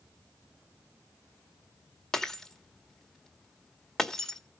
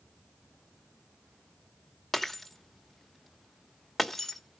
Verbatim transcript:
(no speech)